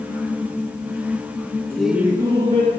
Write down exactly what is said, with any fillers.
Itu